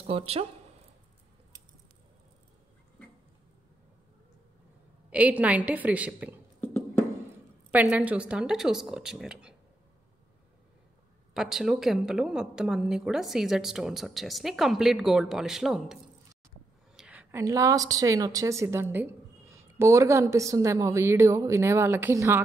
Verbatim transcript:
చేసుకోవచ్చు. Eight ninety free shipping. Pendant చూస్తా అంటే చూసుకోవచ్చు మీరు. పచ్చలు కెంపులు మొత్తం అన్నీ కూడా సీజెడ్ స్టోన్స్ వచ్చేసినాయి. కంప్లీట్ గోల్డ్ పాలిష్లో ఉంది. అండ్ లాస్ట్ చైన్ వచ్చేసి ఇదండి. బోర్గా అనిపిస్తుందేమో వీడియో వినేవాళ్ళకి. నాకు